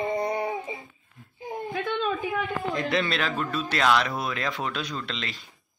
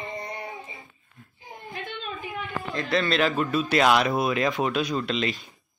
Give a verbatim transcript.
इधर मेरा गुड्डू तैयार हो रहा फोटो शूट लई।